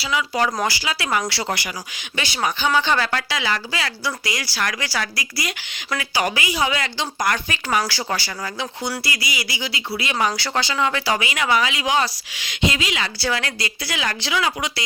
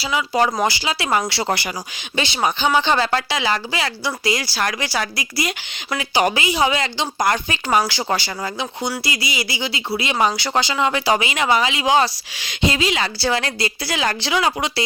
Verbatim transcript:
কষানোর পর মশলাতে মাংস কষানো, বেশ মাখা মাখা ব্যাপারটা লাগবে, একদম তেল ছাড়বে চারদিক দিয়ে, মানে তবেই হবে একদম পারফেক্ট মাংস কষানো। একদম খুন্তি দিয়ে এদিক ওদিক ঘুরিয়ে মাংস কষানো হবে, তবেই না বাঙালি বস। হেভি লাগছে, মানে দেখতে যে লাগছিল না পুরো